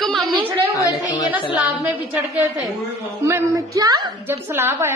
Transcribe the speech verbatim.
तुम बिछड़े हुए थे, ये ना सलाब में बिछड़ गए थे। मैं, मैं क्या जब सलाब आया